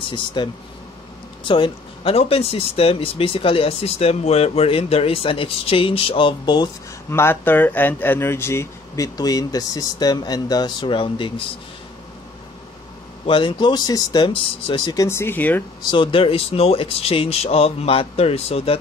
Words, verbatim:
system. So in an open system is basically a system where wherein there is an exchange of both matter and energy between the system and the surroundings. While in closed systems, so as you can see here, so there is no exchange of matter, so that